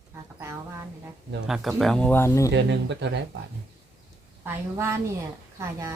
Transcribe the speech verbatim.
หากระเป๋าวานนี่ได้หากระเป๋าเมื่อวานนี่เดือนหนึ่งเป็นเท่าไรบาทไปเมื่อวานนี่ค่ายา